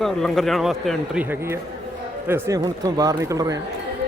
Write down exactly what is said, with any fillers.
ਲੰਗਰ ਜਾਣ ਵਾਸਤੇ ਐਂਟਰੀ ਹੈਗੀ ਹੈ ਤੇ ਅਸੀਂ ਹੁਣ ਇੱਥੋਂ ਬਾਹਰ ਨਿਕਲ ਰਹੇ ਹਾਂ।